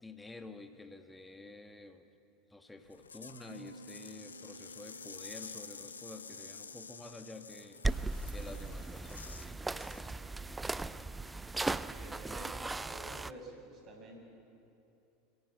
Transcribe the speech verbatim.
dinero y que les dé, no sé, fortuna y este proceso de poder sobre otras cosas que se vean un poco más allá que, que las demás personas.